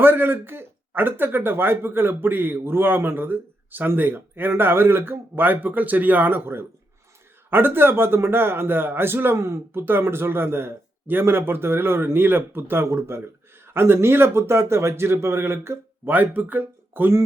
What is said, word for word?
அவர்களுக்கு அடுத்த கட்ட வாய்ப்புகள் எப்படி உருவாகும்ன்றது சந்தேகம். ஏனென்றால் அவர்களுக்கும் வாய்ப்புகள் சரியான குறைவு. அடுத்ததாக பார்த்தோம்னா அந்த அசுலம் புத்தகம் என்று சொல்கிற அந்த ஜேமனை பொறுத்தவரையில் ஒரு நீல புத்தகம் கொடுப்பார்கள். அந்த நீல புத்தகத்தை வச்சிருப்பவர்களுக்கு வாய்ப்புகள் கொஞ்சம்